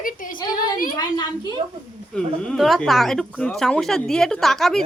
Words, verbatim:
তোরা একটু চামচটা দিয়ে একটু তাকাবি